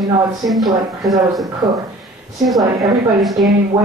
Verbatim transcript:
You know, it seems like, because I was a cook, it seems like everybody's gaining weight.